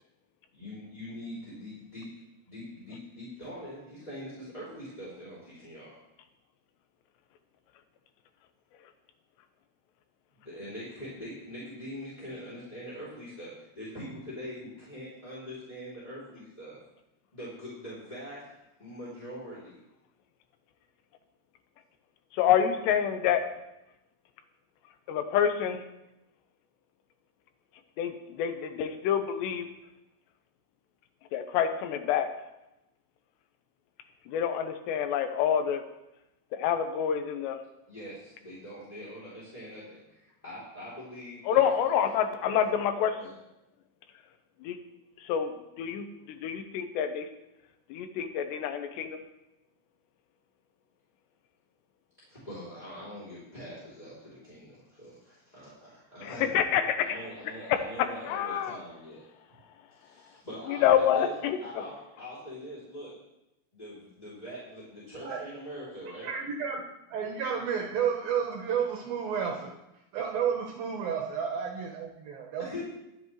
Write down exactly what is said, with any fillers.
You you need to deep deep deep deep deep going. He's saying this is earthly stuff that I'm teaching y'all. And they can't, they Nicodemus can't understand the earthly stuff. There's people today who can't understand the earthly stuff. The good, the vast majority. So are you saying that if a person they they they still believe that Christ coming back, they don't understand like all the the allegories in the yes, they don't they don't understand nothing. I, I believe. Hold on, hold on. I'm not. I'm not done my question. Do, so, do you do you think that they do you think that they're not in the kingdom? Well, I don't give passes out to the kingdom, so I, I, I, I, I, I, I, I, I, I don't have time yet. But you know what? I'll, I'll say this. Look, the the the, the church in America, right? You got, hey, you got to admit, it was it was it was a smooth answer. That, that was a smooth answer. I, I get it. I get it. That was